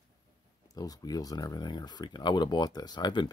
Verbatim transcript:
Those wheels and everything are freaking... I would have bought this. I've been